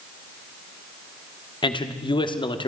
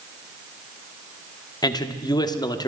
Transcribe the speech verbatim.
Entered U S military